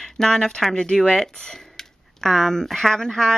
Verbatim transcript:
not enough time to do it. Um, haven't had